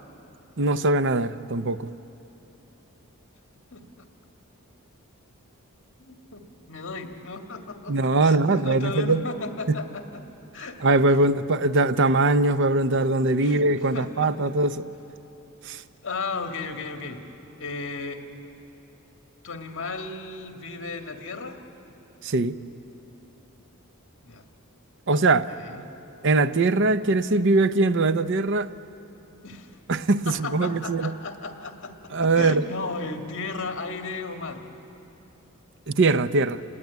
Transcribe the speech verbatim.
No sabe nada tampoco. Me doy, ¿no? No, no, todavía te Todavía falta. no. Ay, pues, pues, pa- ta- tamaños, voy a preguntar dónde vive, cuántas patas, todo eso. Ah, ok, ok, ok. Eh, ¿Tu animal vive en la tierra? Sí. Ya. O Eh, sea, en la Tierra, ¿quiere decir vive aquí en el planeta Tierra? Supongo que sí. A ver, no, en tierra, aire o mar. tierra, tierra.